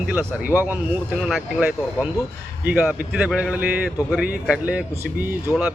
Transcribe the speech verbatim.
ಬಂದಿಲ್ಲ ಸರ್. ಇವಾಗ ಒಂದು ಮೂರು ತಿಂಗಳು ನಾಲ್ಕು ತಿಂಗಳಾಯ್ತು ಅವ್ರು ಬಂದು. ಈಗ ಬಿತ್ತಿದ ಬೆಳೆಗಳಲ್ಲಿ ತೊಗರಿ, ಕಡಲೆ, ಕುಸುಬಿ, ಜೋಳ